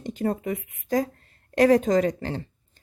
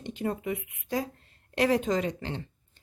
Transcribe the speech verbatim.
iki nokta üst üste. Evet öğretmenim.